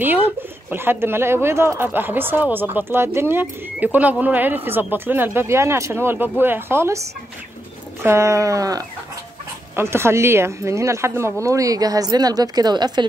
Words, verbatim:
ليهم، ولحد ما الاقي بيضه ابقى احبسها واظبط لها الدنيا. يكون ابو نور عرف يظبط لنا الباب يعني، عشان هو الباب وقع خالص. ف قلت خليها من هنا لحد ما ابو نور يجهز لنا الباب كده ويقفل